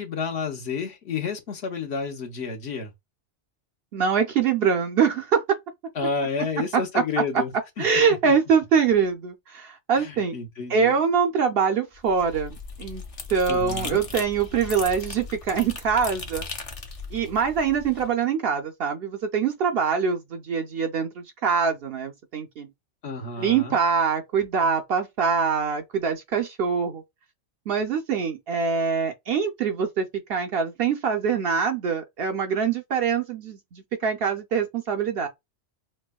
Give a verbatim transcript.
Equilibrar lazer e responsabilidades do dia a dia? Não equilibrando. Ah, é? Esse é o segredo. Esse é o segredo. Assim, Entendi. eu não trabalho fora, então Uhum. eu tenho o privilégio de ficar em casa e mais ainda, assim, trabalhando em casa, sabe. Você tem os trabalhos do dia a dia dentro de casa, né, você tem que Aham. limpar, cuidar, passar, cuidar de cachorro. Mas assim, eh, entre você ficar em casa sem fazer nada, é uma grande diferença de de ficar em casa e ter responsabilidade.